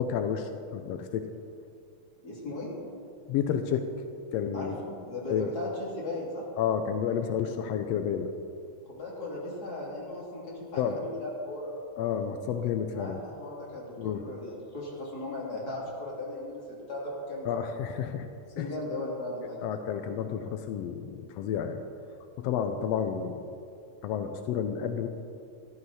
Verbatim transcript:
على وشه لو تفتكر. اسمه ايه؟ بيتر تشيك كان ده ده بتاع تشيلسي باين صح؟ اه كان بيبقى لابس على وشه حاجه كده دايما. خد بالك هو لابسها لانه اصلا ما كانش ينفع اه يكمل لعب كوره. اه اتصاب جامد فعلا. قعد الحوار ده كان الدكتور مم. الدكتور شخصه ان هو ما يلعبش كوره تاني ويلبس البتاع ده وكان اه بس كان جامد قوي فعلا اه كان كان برضه من الحراس الفظيعه يعني. وطبعا طبعا طبعا الاسطوره اللي قبله